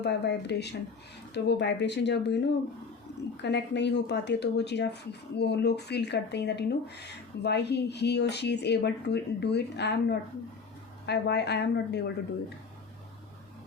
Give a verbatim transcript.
Vibration, तो वो vibration जब यू नो कनेक्ट नहीं हो पाती है तो वो चीज़ आप वो लोग फील करते हैं that you know why he ही और she is able to do it, I am not, I Y I am not able to do it.